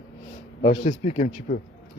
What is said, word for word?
Kaçta speak un petit peu.